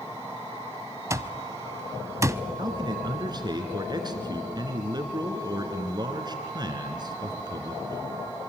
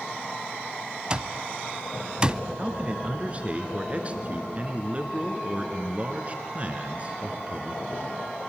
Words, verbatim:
How can it undertake or execute any liberal or enlarged plans of public order?